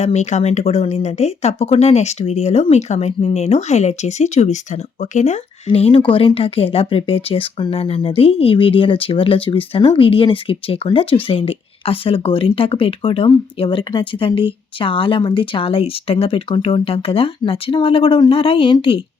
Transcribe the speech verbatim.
మీ comment కూడా ఉన్నిందంటే తప్పకుండా next వీడియోలో మీ కామెంట్ని నేను హైలైట్ చేసి చూపిస్తాను. ఓకేనా? నేను గోరింటాకు ఎలా ప్రిపేర్ చేసుకున్నాను అన్నది ఈ వీడియోలో చివరిలో చూపిస్తాను. వీడియోని స్కిప్ చేయకుండా చూసేయండి. అసలు గోరింటాకు పెట్టుకోవడం ఎవరికి నచ్చదండి? చాలా మంది చాలా ఇష్టంగా పెట్టుకుంటూ ఉంటాం కదా. నచ్చిన వాళ్ళు కూడా ఉన్నారా ఏంటి?